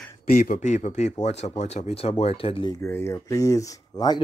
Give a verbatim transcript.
People, people, people, what's up, what's up? It's your boy Ted Lee Gray here. Please like the